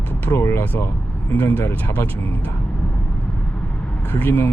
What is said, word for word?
부풀어 올라서 운전자를 잡아줍니다. 그 기능